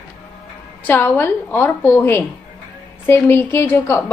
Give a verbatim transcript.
चावल और पोहे से मिलके जो